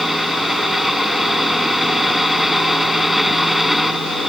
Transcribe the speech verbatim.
(no speech)